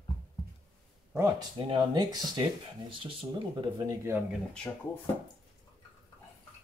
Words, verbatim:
Right, then our next step, and there's just a little bit of vinegar I'm going to chuck off.